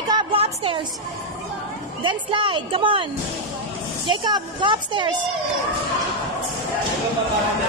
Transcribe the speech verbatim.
Jacob, go upstairs. Then slide. Come on. Jacob, go upstairs.